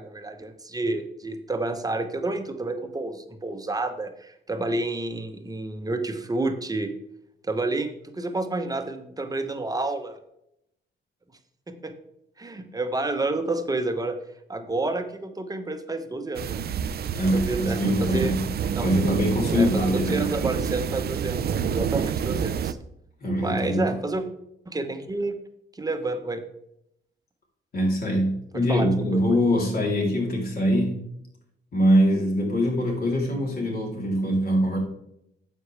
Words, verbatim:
Na verdade, antes de de trabalhar nessa área aqui, eu trabalhei em tudo, trabalhei com pous em pousada, trabalhei em em hortifruti, trabalhei em tudo que você possa imaginar, tra trabalhei dando aula. É, várias várias outras coisas. Agora agora que eu tô com a empresa faz doze anos, né. Vai fazer não, também vai fazer doze anos agora, esse ano faz doze anos, exatamente doze anos. Mas é, fazer o quê? Tem que que levando, vai. É isso aí. Pode falar, Diego, eu desculpa. vou sair aqui, vou ter que sair, mas depois de qualquer coisa eu chamo você de novo pra gente continuar a conversa.